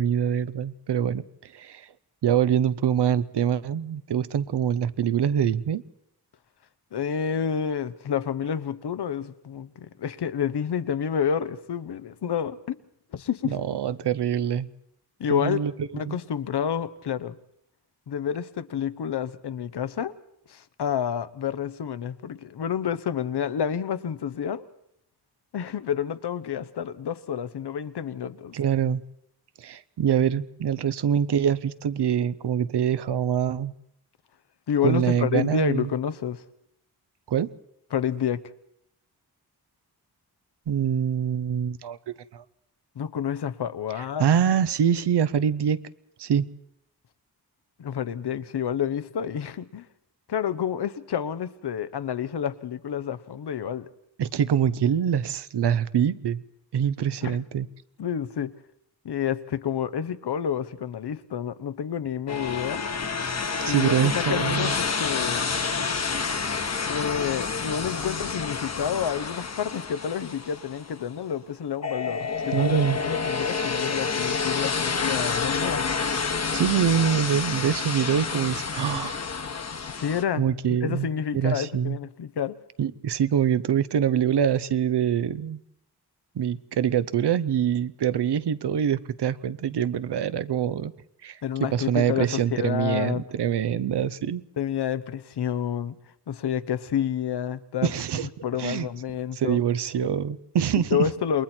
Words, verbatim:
vida, de verdad. Pero bueno, ya volviendo un poco más al tema, ¿te gustan como las películas de Disney? Eh, la familia del futuro, es como que... Es que de Disney también me veo resúmenes, no. No, terrible. Igual Terrible, me he terrible. acostumbrado, claro, de ver este películas en mi casa a ver resúmenes, porque ver un resumen me da la misma sensación, pero no tengo que gastar dos horas, sino veinte minutos. Claro. Y a ver, el resumen que hayas visto que como que te he dejado más Igual con no sé, las Farid ganas Diak, ¿lo de... conoces? ¿Cuál? Farid Diak. Mm, no, creo que no. ¿No conoces a Fa... What? Ah, sí, sí, a Farid Diek, sí. No, Farid Diak, sí, igual lo he visto y... Claro, como ese chabón este, analiza las películas a fondo, igual... Es que como que él las, las vive, es impresionante. Sí, sí. Y este, como es psicólogo, psicoanalista, no, no tengo ni media idea. Sí, Y pero es saca como... algunos que eh, no le encuentra significado a algunas partes que tal vez ni siquiera tenían que tenerlo, pues se le da un valor. Que no, Claro. no lo tendría como ver la película propia normal. Sí, pero uno de, de esos videos como que, ¡ah! Sí, Como era. Eso que era significaba, eso así. querían explicar. Y sí, como que tú viste una película así de mi caricaturas y te ríes y todo y después te das cuenta que en verdad era como Era que una pasó una crítica a la depresión sociedad, tremenda, tremenda, así. tenía depresión, no sabía qué hacía, estaba pasando por un mal Se momento. divorció. Y todo esto lo